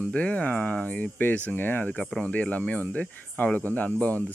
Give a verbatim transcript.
வந்து பேசுங்க. அதுக்கப்புறம் வந்து எல்லாமே வந்து அவளுக்கு வந்து அன்பா வந்து